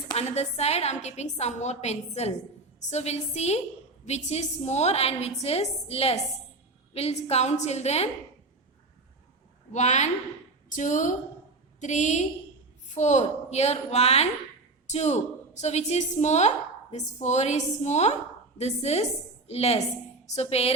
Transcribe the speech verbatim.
another side I am keeping some more pencil. So we'll see which is more and which is less. We'll count, children. One, two, three, four. Here one, two. So which is more? This four is more. This is less. So parents